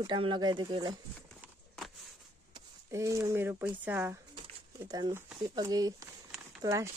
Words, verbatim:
खुट्टामा लगाइदिएको यसलाई। ए यो मेरो पैसा यता अघि प्लास्ट